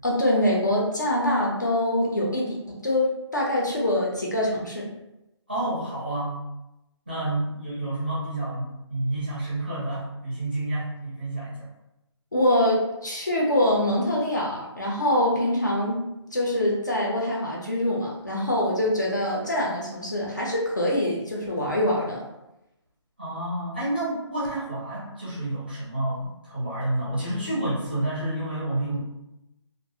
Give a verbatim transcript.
哦，对，美国、加拿大都有一点，都大概去过几个城市。哦，好啊。那有有什么比较你印象深刻的旅行经验可以分享一下？我去过蒙特利尔，然后平常就是在渥太华居住嘛，然后我就觉得这两个城市还是可以，就是玩一玩的。哦，哎，那渥太华就是有什么可玩儿的呢？我其实去过一次，但是因为我没有